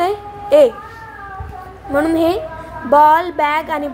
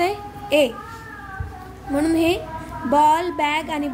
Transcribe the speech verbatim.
ए म्हणून हे ball bag आणि